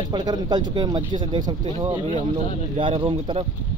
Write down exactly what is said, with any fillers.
पढ़कर निकल चुके हैं मस्जिद से, देख सकते हो। अभी हम लोग जा रहे हैं रूम की तरफ।